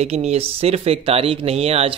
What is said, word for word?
लेकिन ये सिर्फ एक तारीख नहीं है। आज